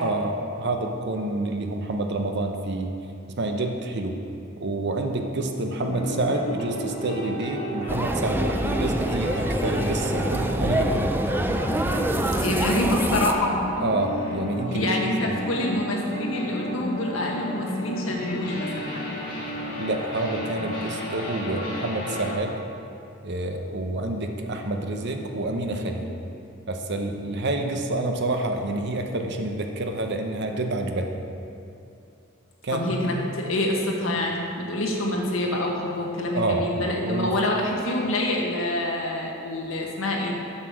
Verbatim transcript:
آه هذا بكون اللي هو محمد رمضان فيه. اسمعي جد حلو. وعندك قصة محمد سعد بجوز تستغربي، محمد سعد في قصة كثير بس هي غريبة الصراحة. اه يعني انت مش يعني كان كل الممثلين اللي قلتهم دول أقل ممثلين شانلوش مثلا. لا هو كان بقصته هو محمد سعد، آه، وعندك احمد رزق وامينه خليل. هسا ال- هاي القصه انا بصراحه يعني هي اكثر شيء متذكرها لانها جد عجبتني. اوكي، كان كانت ايه قصتها يعني؟ ما تقوليش رومانسية بقى وحب والكلام الجميل اه ده، لأن ما هو ولا واحد فيهم لايق ل- اللي اسمها ايه